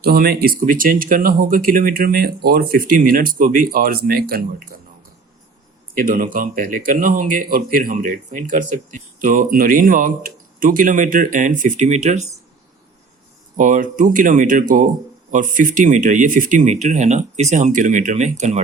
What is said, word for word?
तो हमें इसको भी चेंज करना होगा किलोमीटर में और फिफ्टी मिनट्स को भी आवर्स में कन्वर्ट करना होगा। ये दोनों काम पहले करना होंगे और फिर हम रेट फाइंड कर सकते हैं। तो Naureen walked two kilometre and fifty metres, और टू किलोमीटर को और फिफ्टी मीटर, ये फिफ्टी मीटर है ना, इसे हम किलोमीटर में कन्वर्ट